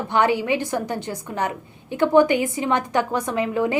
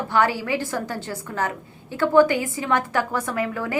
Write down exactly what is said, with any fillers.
భారీ ఇమేజ్ సొంతం చేసుకున్నారు. ఇకపోతే ఈ సినిమా తక్కువ సమయంలోనే